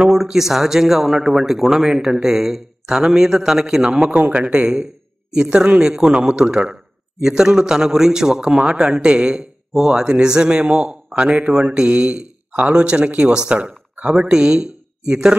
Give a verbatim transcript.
మానవుడికి సహజంగా ఉన్నటువంటి గుణం ఏంటంటే తన మీద తనకి నమ్మకం కంటే ఇతరులను ఎక్కువ నమ్ముతుంటాడు. ఇతరులు తన గురించి ఒక్క మాట అంటే ఓ అది నిజమేమో అనేటువంటి ఆలోచనకి వస్తాడు. కాబట్టి ఇతరులు